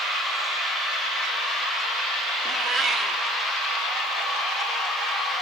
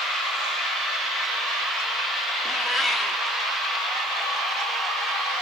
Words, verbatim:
(no speech)